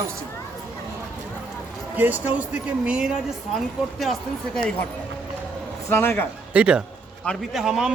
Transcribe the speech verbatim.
Guest house থেকে মেয়েরা যে স্নান করতে আসতেন সেটা এই ঘরটা, স্নানাগার এইটা, আরবিতে হামাম।